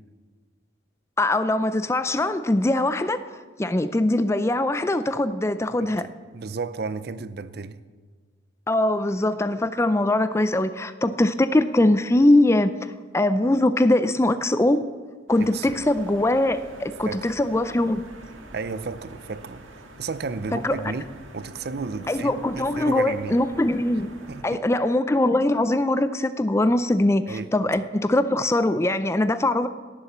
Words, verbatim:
او لو ما تدفعش رهن تديها واحدة، يعني تدي البياع واحدة وتاخد تاخدها. بالظبط، هو انك انت تبدلي. اه بالظبط، انا فاكرة الموضوع ده كويس قوي. طب تفتكر كان في آه، بوزو كده اسمه اكس او، كنت اكس. بتكسب جواه كنت فاكر. بتكسب جواه فلوس. ايوه فاكره فاكره. اصلا كان بربع فاكره. جنيه وتكسبه في ايوه كنت في ممكن ربع جواه جنيه. نص جنيه. أي... لا وممكن والله العظيم مره كسبت جواه نص جنيه. ايوه. طب انتوا كده بتخسروا، يعني انا دافع ربع